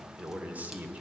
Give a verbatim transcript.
in order to see if